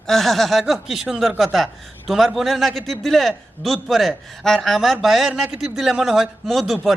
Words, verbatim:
গো কি সুন্দর কথা। তোমার বোনের নাকি টিপ দিলে দুধ পড়ে, আর আমার ভাইয়ের নাকি টিপ দিলে মনে হয় মধু পড়ে।